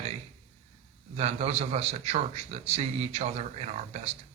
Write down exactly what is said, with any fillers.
than those of us at church that see each other in our best